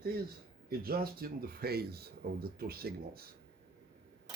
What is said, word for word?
is adjusting the phase of the two signals.